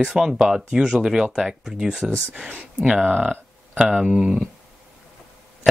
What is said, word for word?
this one, but usually Realtek produces uh, um,